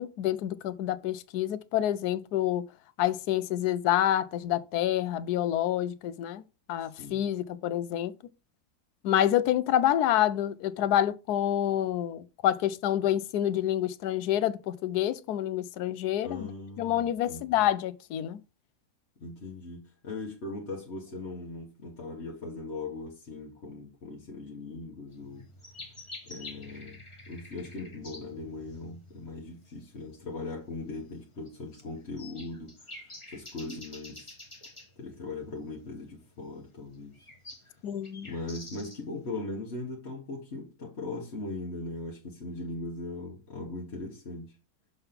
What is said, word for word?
dentro do campo da pesquisa que, por exemplo, as ciências exatas da Terra, biológicas, né? A Sim. física, por exemplo. Mas eu tenho trabalhado, eu trabalho com, com a questão do ensino de língua estrangeira, do português como língua estrangeira, dentro de uma Ah, entendi. universidade aqui, né? Entendi. É, eu ia te perguntar se você não, não, não estaria fazendo algo assim com, com ensino de línguas ou... é, enfim, acho que, bom, na Alemanha não, é mais difícil, né? Você trabalhar com, de repente, produção de conteúdo, essas coisas, mas teria que trabalhar para alguma empresa de fora, talvez. Sim. Mas, mas que bom, pelo menos ainda está um pouquinho, está próximo ainda, né? Eu acho que ensino de línguas é al- algo interessante.